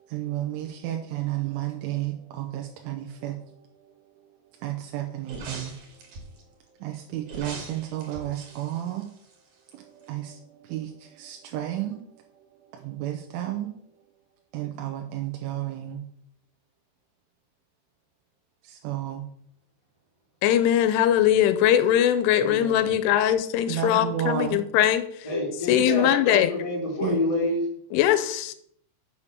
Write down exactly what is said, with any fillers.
And we'll meet here again on Monday, August twenty-fifth at seven a m I speak blessings over us all. I speak strength and wisdom in our enduring. So, amen. Hallelujah. Great room. Great room. Love you guys. Thanks for all coming and praying. Hey, see you Monday. Before you leave. Yes.